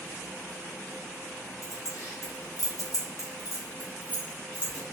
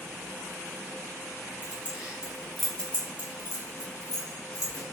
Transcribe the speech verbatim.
(no speech)